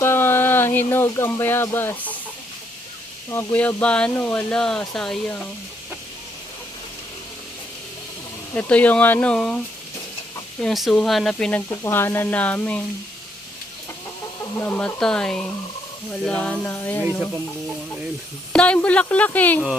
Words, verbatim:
pa hinog ang bayabas. Mga guyabano, wala, sayang. Ito yung ano, yung suha na pinagkukuhanan namin. Namatay. Wala na. Ayan, may isa pang bunga. Daming bulaklak eh.